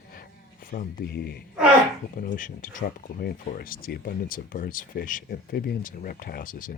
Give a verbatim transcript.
From the open ocean to tropical rainforests, the abundance of birds, fish, amphibians, and reptiles is